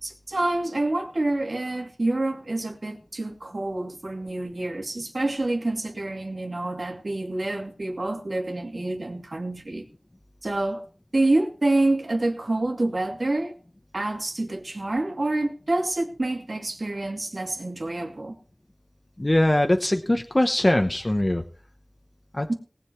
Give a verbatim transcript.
Sometimes I wonder if Europe is a bit too cold for New Year's, especially considering, you know, that we live, we both live in an Asian country. So, do you think the cold weather adds to the charm, or does it make the experience less enjoyable? Yeah, that's a good question from you. I